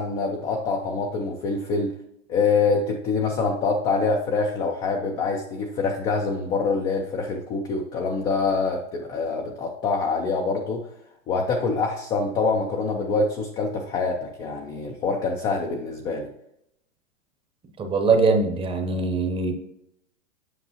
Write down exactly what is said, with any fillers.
بتقطع طماطم وفلفل، آه، تبتدي مثلا تقطع عليها فراخ لو حابب عايز تجيب فراخ جاهزة من بره اللي هي الفراخ الكوكي والكلام ده، بتبقى بتقطعها عليها برضو. وهتاكل أحسن طبق مكرونة بالوايت صوص كلته في حياتك، يعني الحوار كان سهل بالنسبة لي. طب والله جامد يعني.